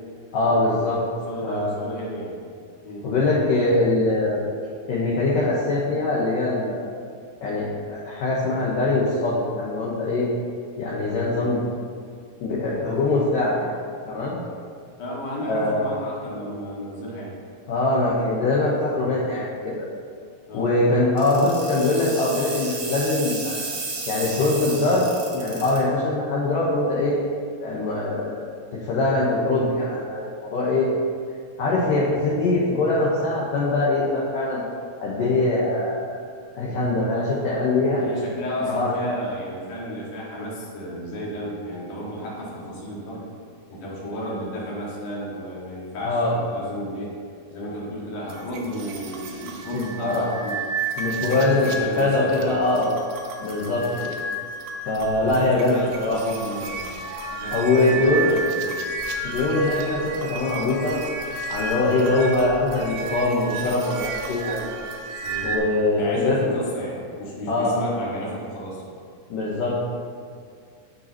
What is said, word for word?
اه بالظبط. اظن ف- اظن هي دي. مم. وبيقول لك ال- الميكانيكا الاساسيه فيها اللي هي ال- يعني حاجه اسمها الجري والصد، فاهم اللي هو انت ايه، يعني زي نظام ب- هجوم ودفاع كده. تمام. لا، واهم حاجه في اه. القطر اكتر لما نزلها يعني. آه، انا ك- ده اللي انا فاكره منها يعني وكده. اه. وكان اه بص كان بيقول لك اه بيقول لك انك لازم يعني ترد بظرف، يعني اه ما ينفعش مثلا حد ضربك وانت ايه، أم- تتفاداها، لا انت بترد كمان، فاهم الموضوع ايه. عارف هي بتيجي في جوه اللعبه نفسها هتبان بقى ايه، تقول لك فعلا قد ايه هي جامده، فاهم شفت اعلان ليها. هي شكلها اصلا اه فيها يعني فاهم، فيها حماس زايد قوي يعني. انت برضو حتى في تفاصيل الطرد، انت مش مجرد بتدافع بس، لا انت ما, ما ينفعش، اه انت لازم ايه، زي ما انت بتقول كده هترد وترد اه بطاقتك كلها. مش مجرد انك فشكلها بتتفادى لذيذ قوي. وكده، اه بالظبط كده. فلا هي جامده شكلها شكلها الصراحه. اصلا او هتبقى اصلا بيقول- جامده قوي. بيقولوا ان هي فيها قصه كمان عميقه، عن اللي هو ايه جو بقى فكره الانتقام والشغف والحاجات دي، فاهم. مم. تعيشك في والجرافيك. القصه يعني، مش مش اه بيسيبك مع الجرافيك وخلاص. بالظبط.